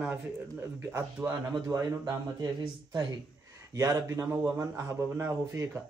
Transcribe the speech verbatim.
الدعاء نما دعاء نامته في استهي يا ربي نما ومن أحببناه فيك